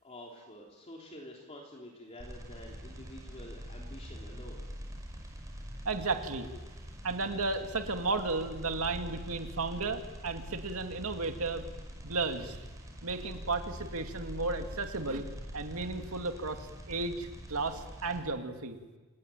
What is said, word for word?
of uh, social responsibility rather than individual ambition alone. Exactly. And under such a model, the line between founder and citizen innovator blurs, making participation more accessible and meaningful across age, class, and geography.